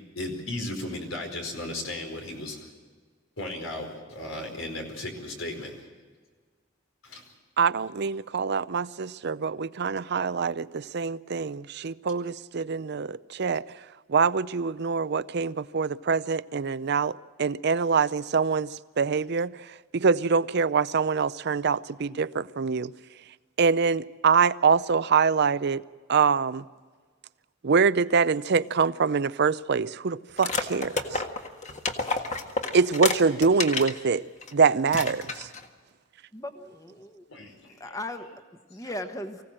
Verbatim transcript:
it's easier for me to digest and understand what he was pointing out uh, in that particular statement. I don't mean to call out my sister, but we kind of highlighted the same thing. She posted in the chat, why would you ignore what came before the present in, anal- in analyzing someone's behavior? Because you don't care why someone else turned out to be different from you. And then I also highlighted, um, where did that intent come from in the first place? Who the fuck cares? It's what you're doing with it that matters. But I, yeah, because